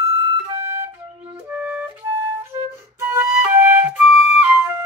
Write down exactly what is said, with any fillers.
(no speech)